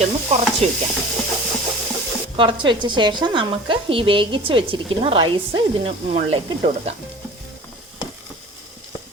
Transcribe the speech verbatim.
ഒന്ന് കുറച്ച് വയ്ക്കാം. കുറച്ച് വെച്ച ശേഷം നമുക്ക് ഈ വേവിച്ച് വെച്ചിരിക്കുന്ന റൈസ് ഇതിന് മുകളിലേക്ക് ഇട്ട് കൊടുക്കാം.